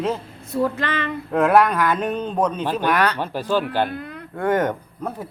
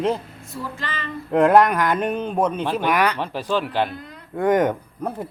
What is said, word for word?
นี่สูตรล่างเออล่างหาหนึ่งบนนี่สิบหามันไปส้นกันเออมัน